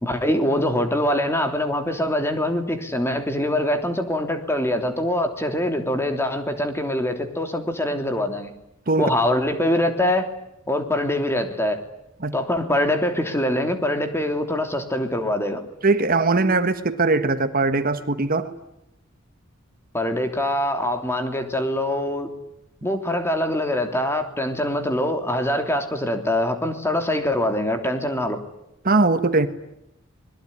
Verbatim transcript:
भाई वो जो होटल वाले हैं ना अपने वहां पे सब एजेंट वहां पे फिक्स है। मैं पिछली बार गया था उनसे कांटेक्ट कर लिया था, तो वो अच्छे थे, थोड़े जान पहचान के मिल गए थे, तो सब कुछ अरेंज करवा देंगे। तो वो हावरली पे भी रहता है और पर डे भी रहता है। तो अपन पर डे पे फिक्स ले लेंगे, पर डे पे वो थोड़ा सस्ता भी करवा देगा। तो एक ऑन एन एवरेज कितना रेट रहता है पर डे का स्कूटी का? पर डे का आप मान के चल लो, वो फर्क अलग अलग रहता है, आप टेंशन मत लो, हजार के आसपास रहता है, अपन थोड़ा सही करवा देंगे, आप टेंशन ना लो। हाँ वो तो टेन